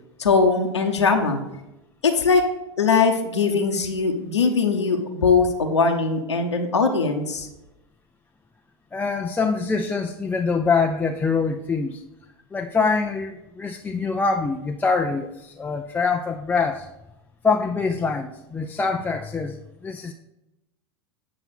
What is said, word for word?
tone, and drama. It's like life giving you giving you both a warning and an audience. And some decisions, even though bad, get heroic themes, like trying a risky new hobby, guitar riffs, uh, triumphant brass, funky bass lines. The soundtrack says, "This is